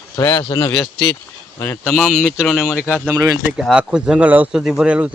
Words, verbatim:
Fresh અને વ્યવસ્થિત અને તમામ મિત્રોને મારી ખાસ નમ્ર વિનંતી કે આખું જંગલ ઔષધિ ભરેલું છે.